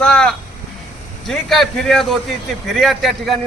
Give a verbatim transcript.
जी काय फिर्याद होती ती फिर्याद त्या ठिकाणी